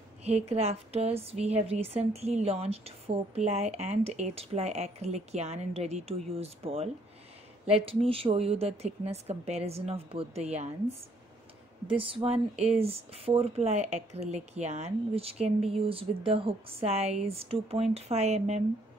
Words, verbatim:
Hey crafters, we have recently launched four ply and eight ply acrylic yarn in ready to use ball. Let me show you the thickness comparison of both the yarns. This one is four ply acrylic yarn which can be used with the hook size two point five millimeters